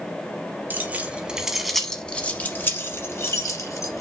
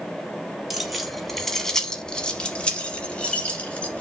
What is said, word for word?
(no speech)